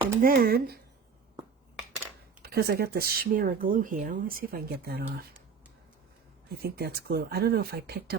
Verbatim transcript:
And then, because I got this smear of glue here, let me see if I can get that off. I think that's glue. I don't know if I picked up